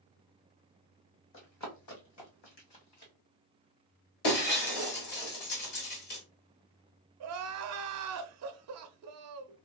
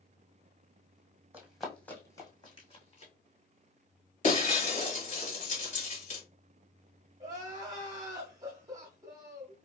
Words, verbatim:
(no speech)